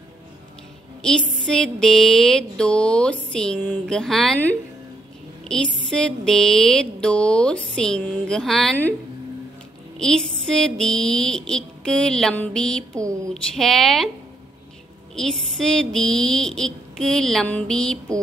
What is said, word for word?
ਇਸ ਦੇ ਦੋ ਸਿੰਗ ਹਨ। ਇਸ ਦੇ ਦੋ ਸਿੰਗ ਹਨ। ਇਸ ਦੀ ਇੱਕ ਲੰਬੀ ਪੂਛ ਹੈ। ਇਸ ਦੀ ਇੱਕ ਲੰਬੀ ਪੂਛ